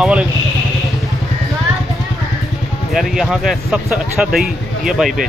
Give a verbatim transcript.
यार यहाँ का सबसे अच्छा दही ये भाई पे